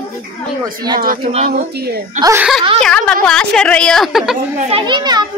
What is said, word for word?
नहीं होती है। क्या बकवास कर रही हो? सही में आप